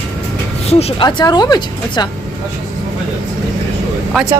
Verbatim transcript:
Сушик. А ця робить? Оця? А зараз освободяться, не переживай. А ця